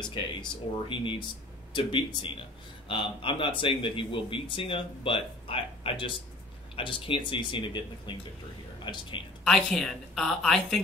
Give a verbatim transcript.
this case, or he needs to beat Cena. Um, I'm not saying that he will beat Cena, but I, I just I just can't see Cena getting a clean victory here. I just can't. I can. Uh, I think